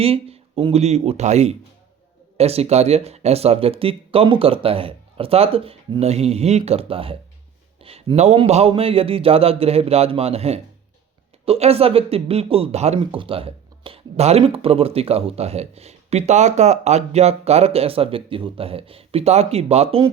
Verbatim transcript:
उंगली उठाई। ऐसे कार्य ऐसा व्यक्ति कम करता है, अर्थात नहीं ही करता है। नवम भाव में यदि ज्यादा ग्रह विराजमान हैं तो ऐसा व्यक्ति बिल्कुल धार्मिक होता है, धार्मिक प्रवृत्ति का होता है, पिता का आज्ञाकारक ऐसा व्यक्ति होता है, पिता की बातों